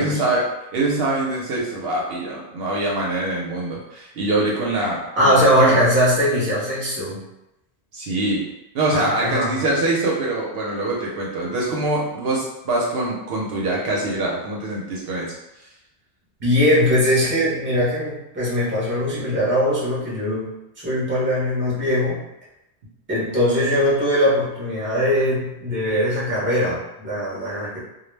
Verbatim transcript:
Ellos saben, ellos saben de sexo, papi, yo. No había manera en el mundo. Y yo hablé con la... Ah, o sea, vos alcanzaste a iniciar sexto. Sí. No, o sea, alcancé a iniciar sexto, pero bueno, luego te cuento. Entonces, ¿cómo vos vas con, con tu ya casi grado? ¿Cómo te sentís con eso? Bien, pues es que, mira que pues me pasó algo similar a vos, solo que yo soy un par de años más viejo. Entonces yo no tuve la oportunidad de, de ver esa carrera, la, la,